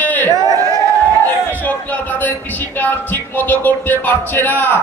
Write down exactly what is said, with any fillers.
কৃষকরা তাদের কৃষিকাজ ঠিক মতো করতে পারছে না।